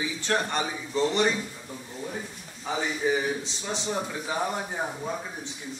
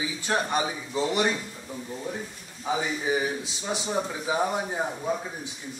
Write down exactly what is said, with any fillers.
priča, ali govori, pardon, govori, ali e, sva svoja predavanja u akademskim